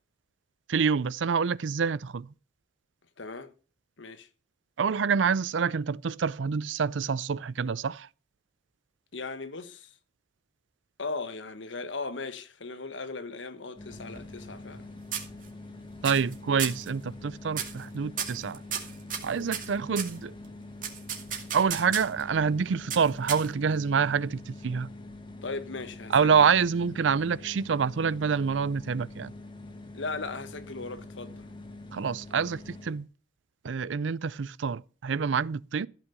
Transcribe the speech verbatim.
في اليوم، بس انا هقول لك ازاي هتاخدهم. تمام. ماشي. اول حاجه انا عايز اسالك، انت بتفطر في حدود الساعه تسعة الصبح كده صح؟ يعني بص، اه يعني غال... اه ماشي، خلينا نقول اغلب الايام اه تسعة، لا تسعة فعلا. طيب كويس، انت بتفطر في حدود تسعة. عايزك تاخد اول حاجه، انا هديك الفطار فحاول تجهز معايا حاجه تكتب فيها. طيب ماشي او لو هسجل. عايز ممكن اعمل لك شيت وابعته لك بدل ما نقعد نتعبك يعني. لا لا هسجل وراك، اتفضل. خلاص، عايزك تكتب آه، ان انت في الفطار هيبقى معاك بيضتين.